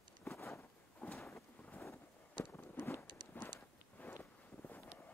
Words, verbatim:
(no speech)